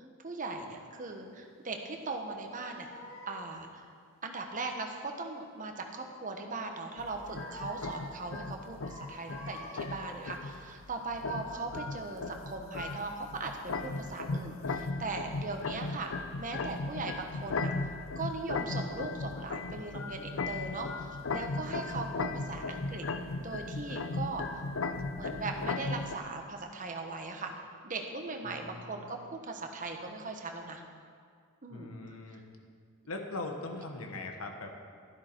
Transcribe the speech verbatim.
ผู้ใหญ่เนี่ยคือเด็กที่โตมาในบ้านเนี่ยอ่าอันดับแรกแล้วเขาก็ต้องมาจากครอบครัวที่บ้านเนาะถ้าเราฝึกเขาสอนเขาให้เขาพูดภาษาไทยตั้งแต่อยู่ที่บ้านนะคะต่อไปพอเขาไปเจอสังคมภายนอกเขาก็อาจจะไปพูดภาษาอื่นแต่เดี๋ยวเนี้ยค่ะแม้แต่ผู้ใหญ่บางคนน่ะก็นิยมส่งลูกส่งหลานไปเรียนโรงเรียนอินเตอร์เนาะแล้วก็ให้เขาพูดภาษาอังกฤษโดยที่ก็เหมือนแบบไม่ได้รักษาภาษาไทยเอาไว้อะค่ะเด็กรุ่นใหม่ๆบางคนก็พูดภาษาไทยก็ไม่ค่อยชัดแล้วนะอือืมมแล้วเราต้องทำยังไงอะครับแบบ